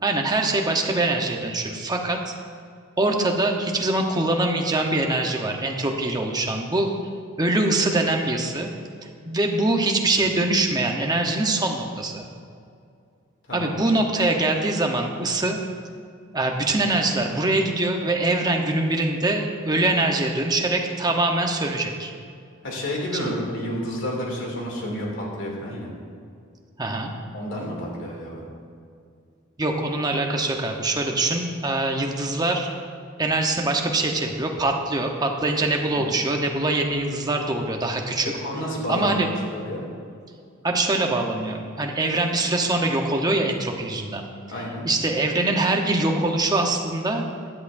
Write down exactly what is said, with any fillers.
Aynen, her şey başka bir enerjiye dönüşür. Fakat ortada hiçbir zaman kullanamayacağım bir enerji var. Entropiyle oluşan. Bu ölü ısı denen bir ısı. Ve bu hiçbir şeye dönüşmeyen enerjinin son noktası. Abi bu noktaya geldiği zaman ısı, bütün enerjiler buraya gidiyor ve evren günün birinde ölü enerjiye dönüşerek tamamen sönecek. Ha şey gibi mi? Bir yıldızlar da bir süre sonra sönüyor, patlıyor falan yine. Aha. Ondan mı patlıyor acaba? Yok, onunla alakası yok abi. Şöyle düşün, yıldızlar enerjisini başka bir şey çeviriyor, patlıyor. Patlayınca nebula oluşuyor. Nebula yeni yıldızlar doğuruyor, daha küçük. Ama hani abi şöyle bağlanıyor. Hani evren bir süre sonra yok oluyor ya entropi yüzünden. Aynen. İşte evrenin her bir yok oluşu aslında